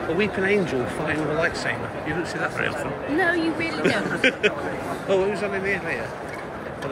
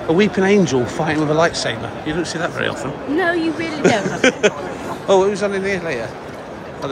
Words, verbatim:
A weeping angel fighting with a lightsaber. You don't see that very often. No, you really don't. Oh, who's on in here later?